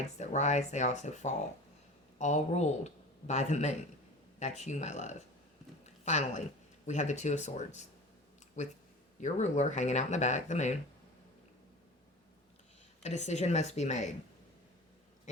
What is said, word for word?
that rise, they also fall, all ruled by the moon. That's you, my love. Finally, we have the Two of Swords, with your ruler hanging out in the back, the moon. A decision must be made.